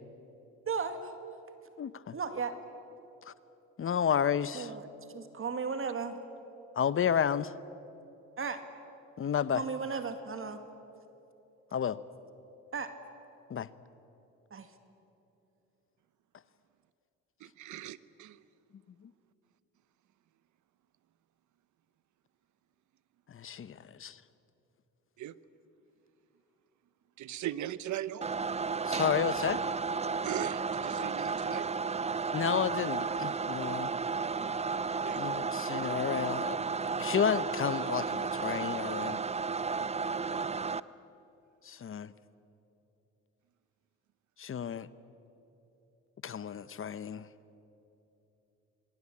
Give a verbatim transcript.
No, not yet. No worries. Just call me whenever. I'll be around. Alright. Bye-bye. Call me whenever. I don't know. I will. Alright. Bye. Bye. There she goes. Yep. Did you see Nelly today at all? Sorry, what's that? Did you see Nelly today? No, I didn't. I haven't seen her around. She won't come like if it's raining or anything. So she won't come when it's raining.